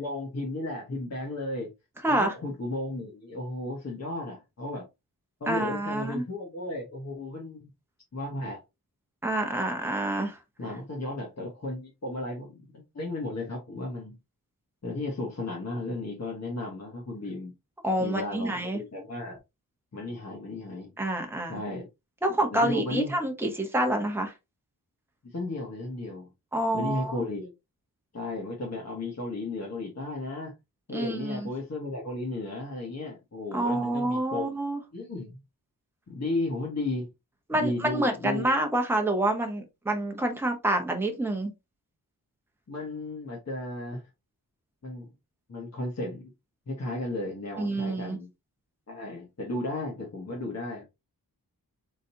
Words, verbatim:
ลองพิมพ์นี่แหละ พิมพ์แบงก์เลย คแล้่วก็ะ ขุดอุโมงค์หนี โอ้โฮ สุดยอดอะ เขาแบบ ตอ๋ำรวจก็ตามเป็นอ พวกด้วย โอ้โฮ มัน วางแผน อา ๆ ๆ หนังจะย้อนแบบแต่ละคนมีปมอะไร แบบมันเล่นไปหมดเลยครับ ผมว่ามันเป็นอะไรที่สนุกสนานมาก เรื่องนี้ก็แนะนำนะ ถ้าคุณบีมอ๋อ มีเวลา Money ลองดู Heist แต่ว่า Money Heist Money Heist อา ใช่ ๆ แล้วของเกาหลีนี่ ทำกี่ซีซันแล้วนะคะ? ซีซันเดียว ซีซันเดียว อ๋Money Heist อ Korea ใช่ มันก็จะแบบเอามีเกาหลีเหนือ เกาหลีใต้นะ พอืระเอกเนี่ย โปรม ดิวเซอร์มาจากเกาหลีเหนือ อะไรอย่างเงี้ย โอ้โฮ อ๋แล้วมันก็มีปม อ อืม ดี ผมว่าดี มัน มดีทัั้ง นเหมือนทกัั้นง มากเปล่าคะ? หรือว่ามัน มันค่อนข้างต่างกันนิดหนึ่ง? มันอาจจะ มัน มันคอนเซปต์คล้าย ๆ กันเลย แนวอืคล้ายกัน ม ใช่ แต่ดูได้ แต่ผมว่าดูได้